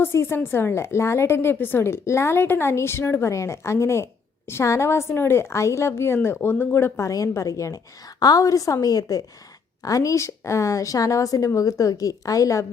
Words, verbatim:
Season സെവനിലെ ലാലേട്ടൻ്റെ എപ്പിസോഡിൽ ലാലേട്ടൻ അനീഷിനോട് പറയാണ്, അങ്ങനെ ഷാനവാസിനോട് ഐ ലവ് യു എന്ന് ഒന്നും കൂടെ പറയാൻ പറയുകയാണ്. ആ ഒരു സമയത്ത് അനീഷ് ഷാനവാസിൻ്റെ മുഖത്ത് നോക്കി ഐ ലവ്